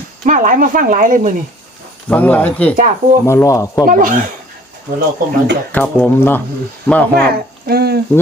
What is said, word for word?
มาหลายมาฟังหลายเลยมื้อนี้ฟังหลายที่จ้าปูมาล่อความหวังมาล่อความหวังครับผมเนาะมาหอบ